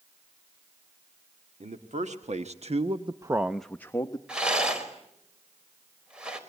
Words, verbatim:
In the first place, two of the prongs which hold the